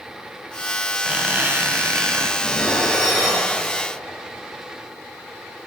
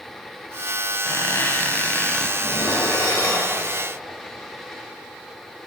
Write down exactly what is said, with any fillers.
(no speech)